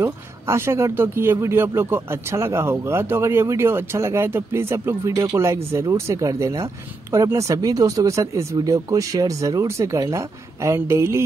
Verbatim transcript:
तो आशा करता हूँ कि ये वीडियो आप लोग को अच्छा लगा होगा। तो अगर ये वीडियो अच्छा लगा है तो प्लीज आप लोग वीडियो को लाइक जरूर से कर देना और अपने सभी दोस्तों के साथ इस वीडियो को शेयर जरूर से करना एंड डेली